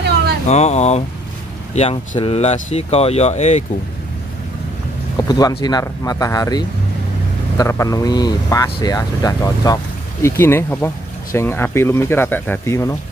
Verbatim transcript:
Oh, oh. Yang jelas sih koyoke iku kebutuhan sinar matahari terpenuhi pas ya, sudah cocok. Iki nih apa sing api lum iki ratek dadi ngono.